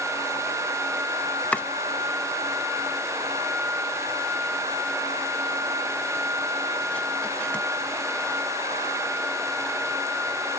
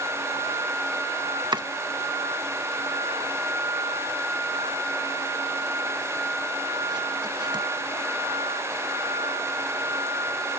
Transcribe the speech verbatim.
(no speech)